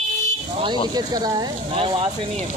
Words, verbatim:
पानी लीकेज कर रहा है, वहाँ से नहीं है।